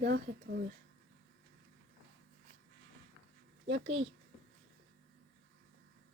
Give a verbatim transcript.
Захитали. Який?